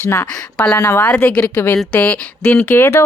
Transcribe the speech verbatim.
పలానా వారి దగ్గరికి వెళ్తే దీనికి ఏదో